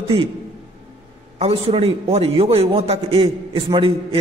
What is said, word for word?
ती अवसरणी और योगो एवं तक ए स्मड़ी